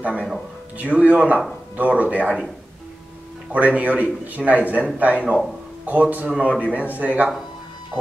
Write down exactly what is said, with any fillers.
ための重要な道路であり、これにより市内全体の交通の利便性が